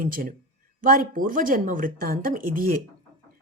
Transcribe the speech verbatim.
వారి పూర్వజన్మ వృత్తాంతం ఇదియే.